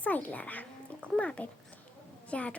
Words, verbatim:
စိုက်လာတာခုမှပဲရ